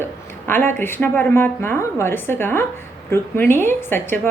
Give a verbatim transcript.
అలా కృష్ణ పరమాత్మ వరుసగా రుక్మిణి, సత్యభామ